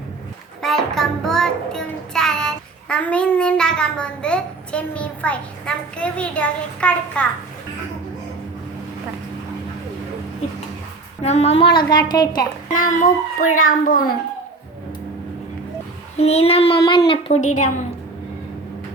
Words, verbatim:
Welcome back channel. നമ്മൾ ഇന്ന് ഉണ്ടാക്കാൻ പോകുന്നത് ചെമ്മീൻ ഫ്രൈ. നമുക്ക് വീഡിയോയിലേക്ക് കടക്കാം. നമ്മ മുളകാട്ട ഇട്ട് നമ്മ ഉപ്പിടാൻ പോണു. ഇനി നമ്മ മഞ്ഞപ്പൊടി ഇടാൻ പോണു.